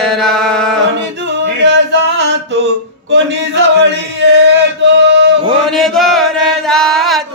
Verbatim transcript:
कोणी दूर जातो कोणी जवळ येतो कोणी दूर जातो